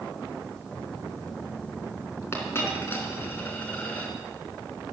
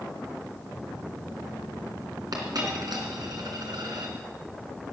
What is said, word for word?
(no speech)